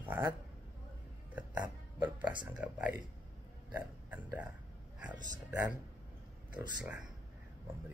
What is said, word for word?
bermanfaat, tetap berprasangka baik, dan Anda harus sadar teruslah memberi